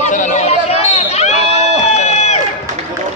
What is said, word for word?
Sir, ano?